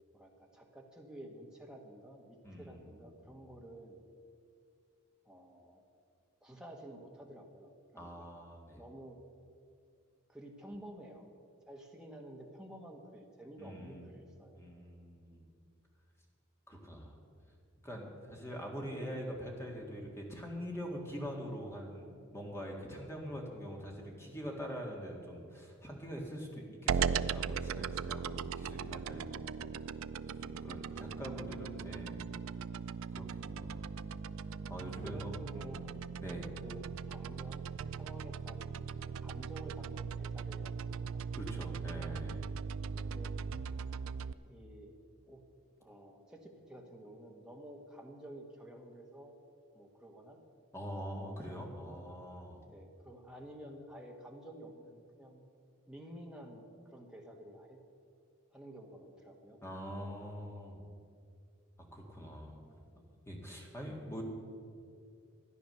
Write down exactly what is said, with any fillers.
뭐랄까 작가 특유의 문체라든가 음. 위트라든가 그런 거를 어 구사하지는 못하더라고요. 그러니까 아 네. 너무 글이 평범해요. 잘 쓰긴 하는데 평범한 글, 재미가 없는 글을 음. 써요. 음. 그렇구나. 그러니까 사실 아무리 에이아이가 발달이 돼도 이렇게 창의력을 기반으로 한 뭔가 이렇게 창작물 같은 경우는 사실은 기계가 따라하는 데는 좀 한계가 있을 수도 있겠거든요. 아무리 시간이 지나고 기술이 발달해도 요즘 그런 작가분들한테 그렇겠구나. 아 요즘에는 그런 너무 분들은 네. 그 당장 상황에 따른 감정을 담는 대사를 해야 되잖아요. 그렇죠. 예. 근데 이 오 어 챗지피티 같은 경우는 너무 감정이 격양돼서 뭐 그러거나 어 그래요? 어. 네. 그럼 아니면 아예 감정이 없는 그냥 밍밍한 그런 대사들을 해 하는 경우가 많더라고요. 아. 아 그렇구나. 아 예. 아니 뭐